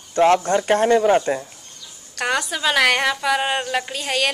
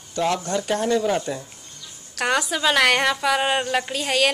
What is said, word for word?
तो आप घर कहाँ नहीं बनाते हैं? कहाँ से बनाए? यहाँ पर लकड़ी है ये